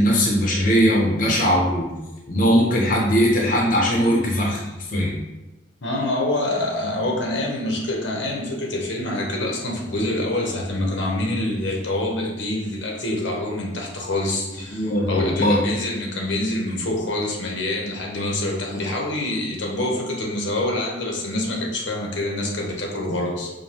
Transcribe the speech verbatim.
النفس البشريه والجشع وان هو ممكن حد يقتل حد عشان ورك فرخ حرفيا. اه، ما هو هو كان قايم مش كان قايم فكرة الفيلم على كده أصلا. في الجزء الأول ساعة لما كانوا عاملين الطوابق دي الأكل يطلع لهم من تحت خالص، أو الأكل كان والله. بينزل كان بينزل من فوق خالص مليان لحد ما يوصل لتحت. بيحاولوا يطبقوا فكرة المساواة والعدل، بس الناس ما كانتش فاهمة كده، الناس كانت بتاكل وخلاص.